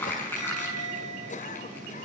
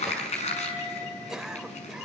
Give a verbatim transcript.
(no speech)